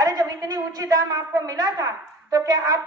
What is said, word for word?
अरे जब इतनी ऊंची दाम आपको मिला था तो क्या आप